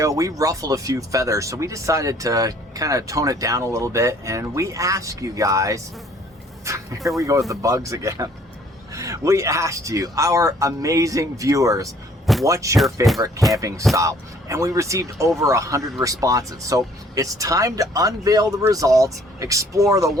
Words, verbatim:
We ruffled a few feathers, so we decided to kind of tone it down a little bit, and we asked you guys, here we go with the bugs again. We asked you, our amazing viewers, what's your favorite camping style? And we received over a hundred responses. So it's time to unveil the results, explore the